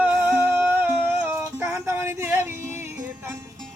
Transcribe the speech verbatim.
Kanthamani Devi